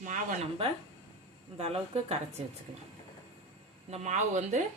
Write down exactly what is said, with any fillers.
மாவை நம்ம இந்த அளவுக்கு கரைச்சி வச்சுக்கலாம். இந்த மாவு வந்து